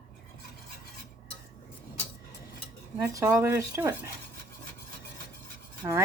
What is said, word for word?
That's all there is to it.